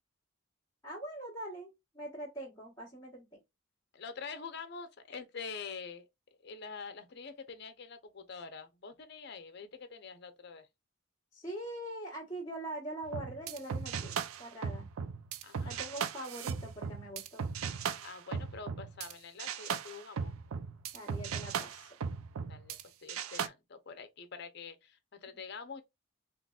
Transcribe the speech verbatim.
Ah, bueno, dale, me entretengo, casi me entretengo. La otra vez jugamos este, en la- las trivias que tenía aquí en la computadora. ¿Vos tenías ahí? Me dijiste que tenías la otra vez. Sí, aquí yo la, yo la guardé, yo la dejé aquí, guardada. La tengo Ah, favorito porque me gustó. ah, bueno, pero pasame el enlace y después jugamos. Dale, ya te la paso. Dale, pues estoy esperando por aquí para que nos entretengamos